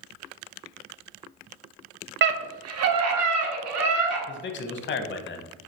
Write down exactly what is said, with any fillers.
Vixen was tired by then.